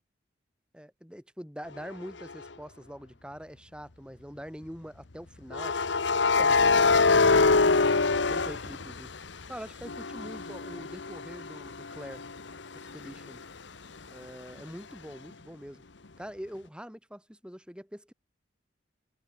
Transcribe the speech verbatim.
É, é tipo, dar, dar muitas respostas logo de cara é chato, mas não dar nenhuma até o final. Cara, acho que vai curtir muito o decorrer do, do Claire Expedition. É, é muito bom, muito bom mesmo. Cara, eu, eu raramente faço isso, mas eu cheguei a pesquisar